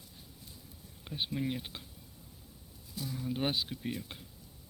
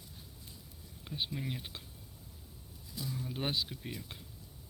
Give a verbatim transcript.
Якась монетка. Ага, двадцять копійок.